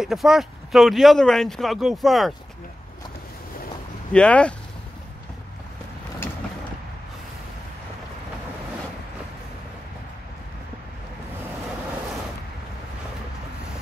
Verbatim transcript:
The first, so the other end's got to go first. Yeah? Yeah?